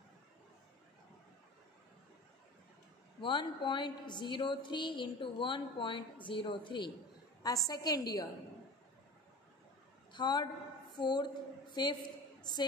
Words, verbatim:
one point zero three into one point zero three as second year. Third, fourth, fifth, sixth,